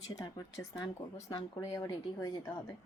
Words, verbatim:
তারপর হচ্ছে স্নান করবো, স্নান করে আবার রেডি হয়ে যেতে হবে।